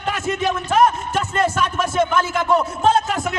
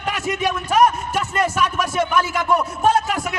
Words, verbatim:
फाँसी दिए हुन्छ जसले सात वर्षीय बालिकाको बलात्कार